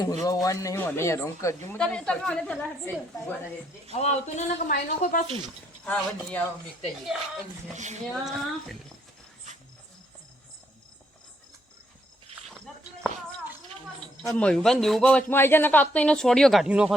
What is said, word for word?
Rowan નહીં મને યાર રોંગ કરજો તમે તમે મને પેલા હટી હવે આવતો ને કે માઈનો કોઈ પાછું હા હવે નહીં આવ મિકતા મયુભાઈ દેવું વચમાં આવી જાય ને કાપ તો એને છોડીઓ કાઢી નો